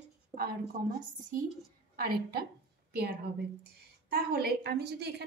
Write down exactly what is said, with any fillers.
আর কমা C আরেকটা pair হবে। তাহলে আমি যদি এখানে